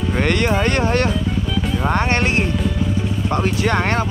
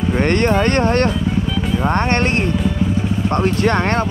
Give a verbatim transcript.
Iya, iya, iya. Ya angel iki. Pak Wijaya angel apa?